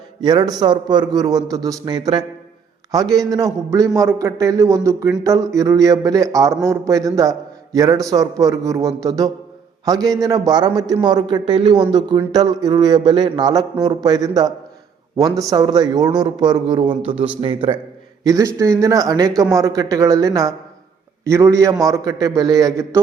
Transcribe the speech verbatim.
ಎರಡು ಸಾವಿರ ರೂಪಾಯಿವರೆಗೂ ಇರುವಂಥದ್ದು ಸ್ನೇಹಿತರೆ. ಹಾಗೆ ಇಂದಿನ ಹುಬ್ಬಳ್ಳಿ ಮಾರುಕಟ್ಟೆಯಲ್ಲಿ ಒಂದು ಕ್ವಿಂಟಲ್ ಈರುಳ್ಳಿಯ ಬೆಲೆ ಆರುನೂರು ರೂಪಾಯಿದಿಂದ ಎರಡು ಸಾವಿರ ರೂಪಾಯಿವರೆಗೂ ಇರುವಂಥದ್ದು. ಹಾಗೆ ಇಂದಿನ ಬಾರಾಮತಿ ಮಾರುಕಟ್ಟೆಯಲ್ಲಿ ಒಂದು ಕ್ವಿಂಟಲ್ ಈರುಳ್ಳಿಯ ಬೆಲೆ ನಾಲ್ಕುನೂರು ರೂಪಾಯಿದಿಂದ ಒಂದು ಸಾವಿರದ ಏಳ್ನೂರು ರೂಪಾಯಿವರೆಗೂ ಇರುವಂಥದ್ದು ಸ್ನೇಹಿತರೆ. ಇದಿಷ್ಟು ಇಂದಿನ ಅನೇಕ ಮಾರುಕಟ್ಟೆಗಳಲ್ಲಿನ ಈರುಳ್ಳಿಯ ಮಾರುಕಟ್ಟೆ ಬೆಲೆಯಾಗಿತ್ತು.